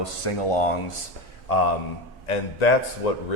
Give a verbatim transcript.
sing-alongs, um, and that's what really